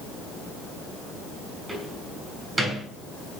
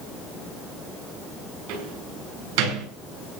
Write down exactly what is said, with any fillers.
(no speech)